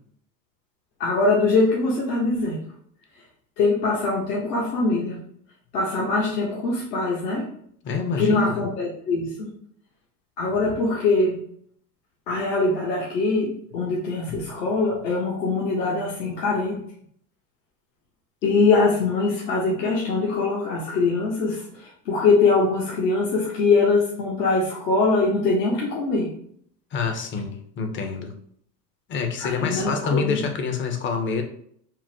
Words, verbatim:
Agora, do jeito que você está dizendo, tem que passar um tempo com a família, passar mais tempo com os pais, né? É, Que não imagina. acontece isso. Agora é porque a realidade aqui, onde tem essa escola, é uma comunidade assim, carente. E as mães fazem questão de colocar as crianças, porque tem algumas crianças que elas vão para a escola e não tem nem o que comer. Ah, sim, entendo. É, que seria Aí mais na fácil também escola. deixar a criança na escola mesmo,